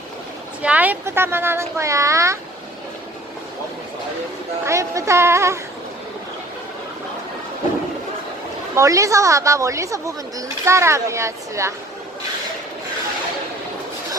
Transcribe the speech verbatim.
아, 예쁘다만 하는 거야. 아, 예쁘다. 멀리서 봐봐. 멀리서 보면 눈사람이야, 지아.